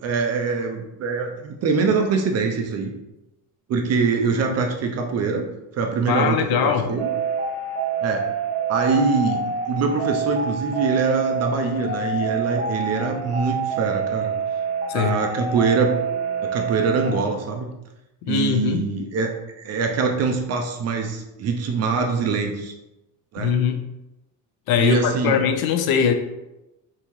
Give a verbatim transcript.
É, é, é tremenda da coincidência isso aí, porque eu já pratiquei capoeira, foi a primeira ah, vez legal. que eu pratiquei. É, aí o meu professor, inclusive, ele era da Bahia, né? E ela, ele era muito fera, cara. Sim. A capoeira, a capoeira era Angola, sabe? E uhum. é, é aquela que tem uns passos mais ritmados e lentos, né? Uhum. É, eu e, particularmente assim, não sei.